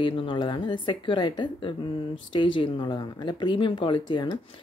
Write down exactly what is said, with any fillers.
ചെയ്യുന്നു എന്നുള്ളതാണ്. അത് സെക്യൂറായിട്ട് സ്റ്റേ ചെയ്യുന്നു എന്നുള്ളതാണ്. നല്ല പ്രീമിയം ക്വാളിറ്റിയാണ്.